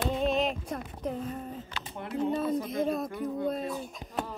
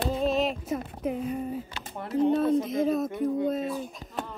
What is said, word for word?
एक सकते हैं, अंधेरा क्यों है।